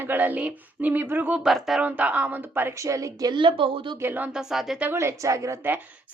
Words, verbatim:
ದಿನಗಳಲ್ಲಿ ನಿಮ್ಮಿಬ್ಬರಿಗೂ ಬರ್ತಾ ಇರುವಂಥ ಆ ಒಂದು ಪರೀಕ್ಷೆಯಲ್ಲಿ ಗೆಲ್ಲಬಹುದು, ಗೆಲ್ಲುವಂಥ ಸಾಧ್ಯತೆಗಳು ಹೆಚ್ಚಾಗಿರುತ್ತೆ.